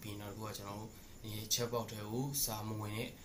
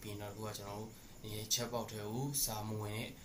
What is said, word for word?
ပြင်တော့ကိုကကျွန်တော်တို့ဒီချက်ပေါက်ထဲကိုစာမဝင်နဲ့